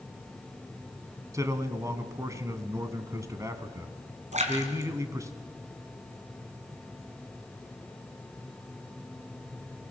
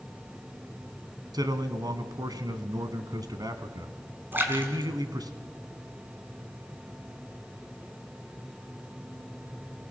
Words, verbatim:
settling along a portion of the northern coast of Africa. They immediately proceeded